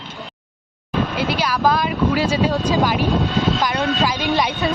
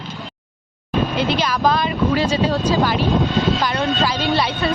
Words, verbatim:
এদিকে আবার ঘুরে যেতে হচ্ছে বাড়ি, কারণ ড্রাইভিং লাইসেন্স